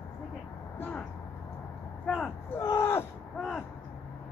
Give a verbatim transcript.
Take it. Come on. Come on.